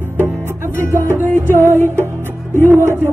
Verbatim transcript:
Africa ngay jooy you want